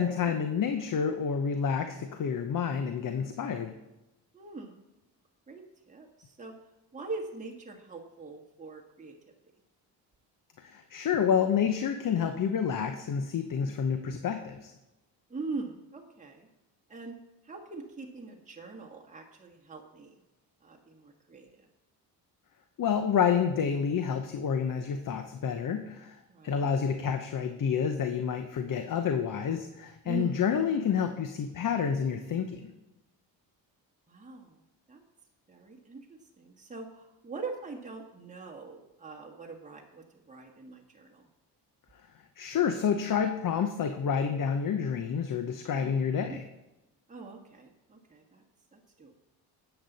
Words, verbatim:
Spend time in nature or relax to clear your mind and get inspired. Hmm, great tips. So, why is nature helpful for creativity? Sure, well, nature can help you relax and see things from new perspectives. Hmm, okay. And how can keeping a journal actually help me uh, be more creative? Well, writing daily helps you organize your thoughts better. It Right. allows you to capture ideas that you might forget otherwise, and Mm. journaling can help you see patterns in your thinking. Wow, that's very interesting. So, what if I don't know uh, what to write, what to write in my journal? Sure, so try prompts like writing down your dreams or describing your day. Oh, okay, okay, that's that's doable.